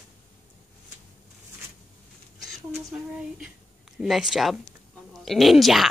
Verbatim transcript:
Which one was my right? Nice job. Ninja!